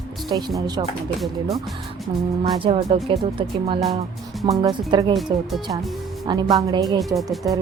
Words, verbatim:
Stationery शॉपमध्ये गेलेलो. मग माझ्या डोक्यात होतं की मला मंगळसूत्र घ्यायचं होतं छान आणि बांगड्याही घ्यायच्या होत्या. तर